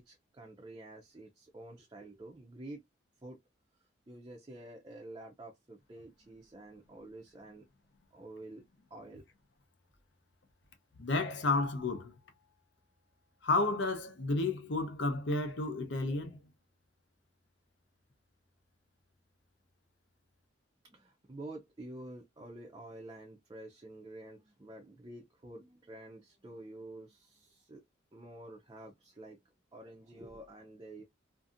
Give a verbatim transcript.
Each country has its own style too. Greek food uses a, a lot of fifty cheese and always an oil oil. That sounds good. How does Greek food compare to Italian? Both use olive oil and fresh ingredients, but Greek food tends to use more herbs like oregano and they